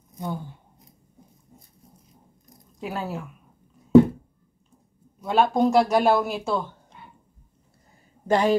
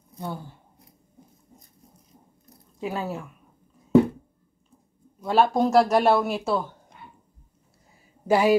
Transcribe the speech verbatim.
Oh. Tingnan nyo. Wala pong gagalaw nito. Dahil